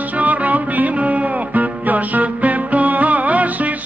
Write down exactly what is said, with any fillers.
(no speech)